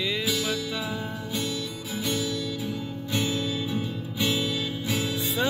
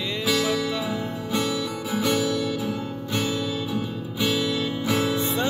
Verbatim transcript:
पता